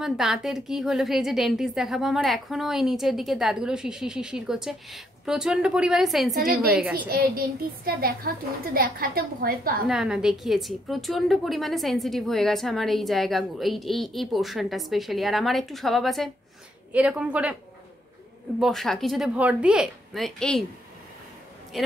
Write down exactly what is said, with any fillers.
আমার দাঁতের কি হলো, সেই যে ডেন্টিস্ট দেখাবো, আমার এখনো এই নিচের দিকে দাঁতগুলো শিশির শিশির করছে, প্রচন্ড পরিমাণে সেনসিটিভ হয়ে গেছে। ডেন্টিস্টটা দেখাও, তুমি তো দেখাতে ভয় পাও। না না দেখিয়েছি, প্রচন্ড পরিমাণে সেনসিটিভ হয়ে গেছে আমার এই জায়গাগুলো, এই এই এই পোর্শনটা স্পেশালি। আর আমার একটু স্বভাব আছে এরকম করে বসা, কিছুতে ভর দিয়ে, মানে এই